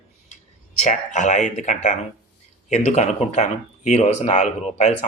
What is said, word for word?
ఛ, అలా ఎందుకంటాను, ఎందుకు అనుకుంటాను. ఈరోజు నాలుగు రూపాయలు